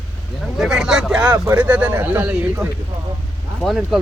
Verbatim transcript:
Phone ಇಟ್ಕೊಳ್ಳಿ.